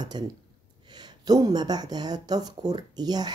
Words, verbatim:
ثم بعدها تذكر يا